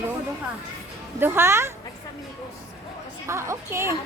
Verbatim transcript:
Duha. Duha? Ah, okay.